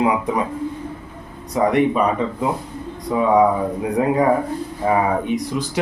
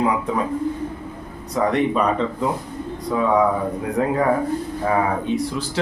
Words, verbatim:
మాత్రమే. సో అదే ఈ పాట అర్థం. సో నిజంగా ఈ సృష్టి